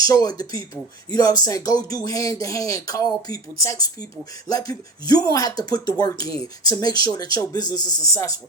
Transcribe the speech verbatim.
Show it to people. You know what I'm saying? Go do hand to hand, call people, text people, let people. You're going to have to put the work in to make sure that your business is successful.